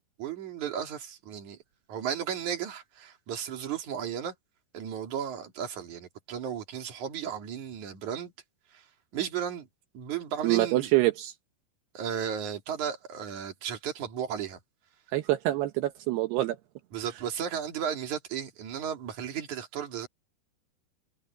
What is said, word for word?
وللأسف يعني هو مع إنه كان ناجح، بس لظروف معينة الموضوع اتقفل. يعني كنت أنا واتنين صحابي عاملين براند، مش براند، ب- ما تقولش عاملين لبس. آه بتاع ده آه تيشيرتات مطبوع عليها. ايوه انا عملت نفس الموضوع ده. بالظبط. بس أنا كان عندي بقى الميزات إيه، إن أنا بخليك أنت تختار